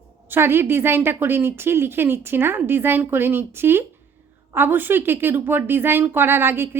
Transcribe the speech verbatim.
Sorry ডিজাইনটা করে নিচ্ছি, লিখে নিচ্ছি না, ডিজাইন করে নিচ্ছি। অবশ্যই কেকের উপর ডিজাইন করার আগে